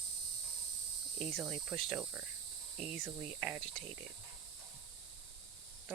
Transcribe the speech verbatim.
easily pushed over, easily agitated.